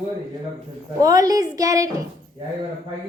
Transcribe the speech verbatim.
Old is guarantee.